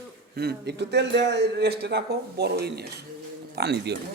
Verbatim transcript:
হুম একটু তেল দেওয়া রেস্টে রাখো, বড়ই নিয়ে আসো, পানি দিও না।